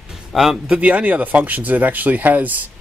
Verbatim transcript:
Um, but the only other functions it actually has